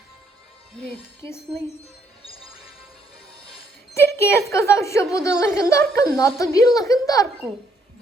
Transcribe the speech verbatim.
Рідкісний. Тільки я сказав, що буде легендарка, на тобі легендарку.